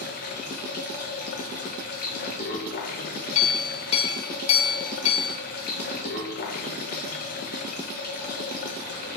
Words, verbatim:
(no speech)